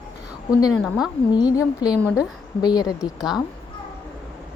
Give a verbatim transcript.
ಉಂದೆನ ನಮ medium flame ಬೇಯರದಿಕ್ಕ